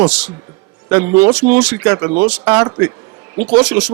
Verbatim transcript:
Tenemos música, tenemos arte, un coche